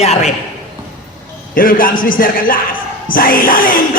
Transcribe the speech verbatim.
nangyari. Here comes Mister Kalas sa ilalim.